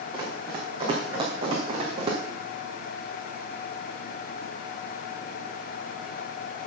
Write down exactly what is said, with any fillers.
(no speech)